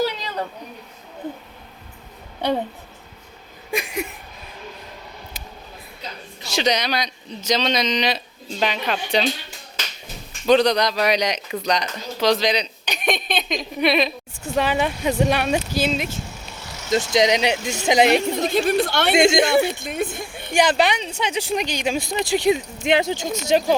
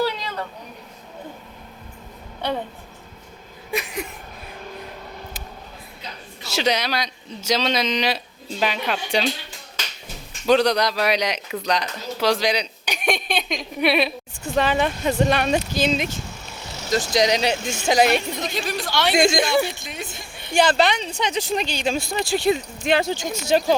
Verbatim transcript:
Oynayalım. Evet. Şuraya hemen camın önünü ben kaptım. Burada da böyle kızlar poz verin. Biz kızlarla hazırlandık, giyindik. Dur Ceren'e dijital ayak izledik. Hepimiz aynı kıyafetliyiz. Ya ben sadece şunu giydim üstüme çünkü diğer türlü çok sıcak oldu.